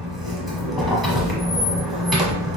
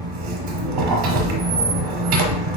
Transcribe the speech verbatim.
(no speech)